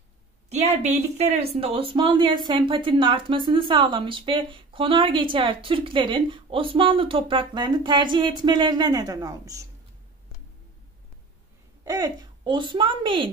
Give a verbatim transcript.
Diğer beylikler arasında Osmanlı'ya sempatinin artmasını sağlamış ve konar geçer Türklerin Osmanlı topraklarını tercih etmelerine neden olmuş. Evet, Osman Bey'in